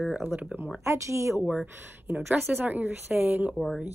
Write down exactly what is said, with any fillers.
you're a little bit more edgy, or, you know, dresses aren't your thing, or